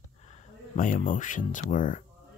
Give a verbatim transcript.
My emotions were